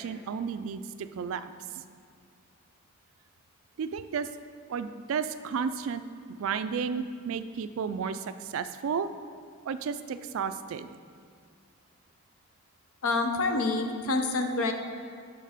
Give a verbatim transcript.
only leads to collapse. Do you think this, or does constant grinding make people more successful or just exhausted? Um, for me, constant grind